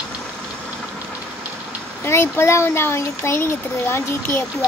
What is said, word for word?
ஆனால் இப்போ தான் வந்து அவங்க ட்ரைனிங் எடுத்துருக்கான் ஜிடிஏ